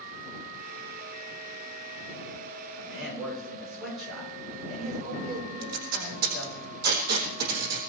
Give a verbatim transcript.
A man works in a sweatshop and he has only a little time to sell his goods.